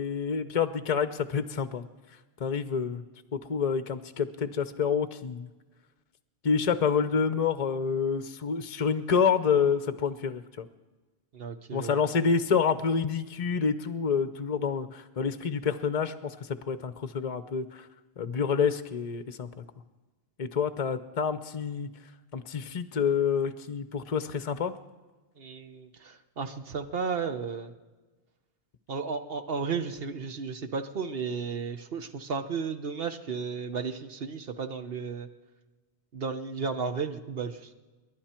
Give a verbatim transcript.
Et Pirates des Caraïbes, ça peut être sympa. T'arrives, euh, tu te retrouves avec un petit Captain Jaspero qui, qui échappe à Voldemort euh, sur, sur une corde, euh, ça pourrait me faire rire, tu vois. Ah, ok, Commence à ouais. lancer des sorts un peu ridicules et tout, euh, toujours dans, dans l'esprit du personnage. Je pense que ça pourrait être un crossover un peu euh, burlesque et, et sympa, quoi. Et toi, t'as, t'as un petit, un petit feat euh, qui pour toi serait sympa? Hum, Un feat sympa. euh, En, en- en- en vrai, je sais, je sais, je sais pas trop, mais je, trouve je trouve ça un peu dommage que bah, les films Sony soient pas dans le dans l'univers Marvel. Du coup, bah, juste